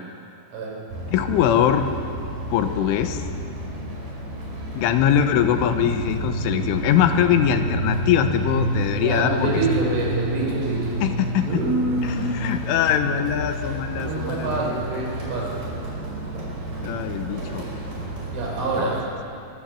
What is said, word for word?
¿Qué jugador portugués ganó la Eurocopa dos mil dieciséis con su selección? Es más, creo que ni alternativas te, puedo, te debería dar porque... Ay, malazo, malazo, malazo. Ay, el bicho. Ya, ahora.